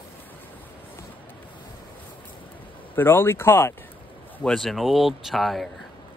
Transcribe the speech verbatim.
But all he caught was an old tire.